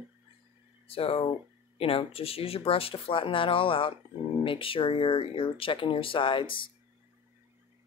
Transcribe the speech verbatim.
So, you know, just use your brush to flatten that all out. Make sure you're, you're checking your sides.